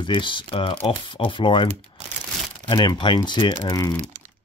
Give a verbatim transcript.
this uh, off offline and then paint it and